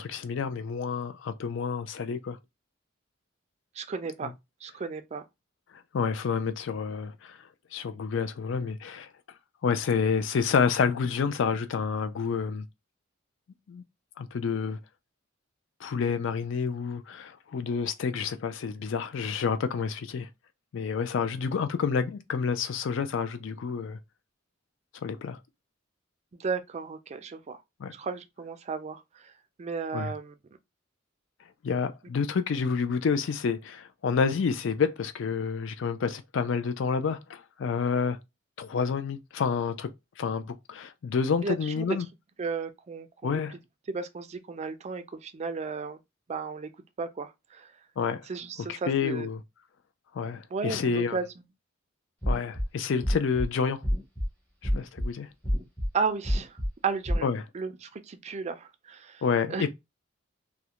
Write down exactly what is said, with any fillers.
Truc similaire, mais moins un peu moins salé, quoi. Je connais Mmh. pas, je connais pas. Ouais, il faudrait mettre sur, heu, sur Google à ce moment-là, mais ouais, c'est c'est ça ça a le goût de viande, ça rajoute un goût, hem, un peu de poulet mariné ou ou de steak, je sais pas, c'est bizarre, je saurais pas comment expliquer. Mais ouais, ça rajoute du goût, un peu comme la comme la sauce soja, ça rajoute du goût, heu, sur les plats. D'accord, OK, je vois. Ouais, Je crois que je commence à voir. Mais, ouais. hem, Il y a deux trucs que j'ai voulu goûter aussi, c'est en Asie et c'est bête parce que j'ai quand même passé pas mal de temps là-bas, heu, trois ans et demi, enfin un truc enfin beau deux ans il y a peut-être toujours des minimum? trucs, heu, qu'on qu'on Ouais, oublie de goûter parce qu'on se dit qu'on a le temps et qu'au final, heu, bah, on les goûte pas, quoi. ouais, C'est juste ça, occupé c'est ou ouais et ouais, c'est, hem l'occasion. ouais et c'est, tu sais, le durian, je sais pas si tu as goûté? Ah oui, ah le durian, Ouais, le fruit qui pue là. ouais et